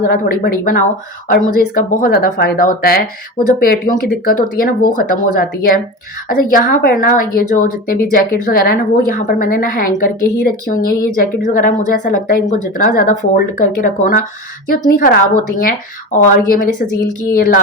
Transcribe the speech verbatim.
ज़रा थोड़ी बड़ी बनाओ और मुझे इसका बहुत ज़्यादा फ़ायदा होता है। वो जो पेटियों की दिक्कत होती है ना वो ख़त्म हो जाती है। अच्छा, यहाँ पर ना ये जो जितने भी जैकेट्स वगैरह है ना वो यहाँ पर मैंने ना हैंग करके ही रखी हुई हैं। ये जैकेट्स वगैरह मुझे ऐसा लगता है इनको जितना ज़्यादा फोल्ड करके रखो ना ये उतनी ख़राब होती हैं। और ये मेरे सजील की